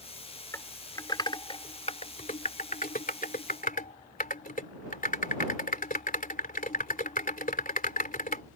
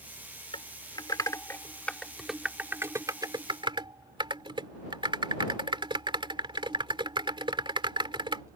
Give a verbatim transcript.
(no speech)